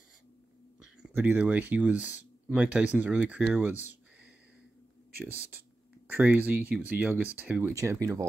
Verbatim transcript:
But either way, he was, Mike Tyson's early career was just crazy. He was the youngest heavyweight champion of all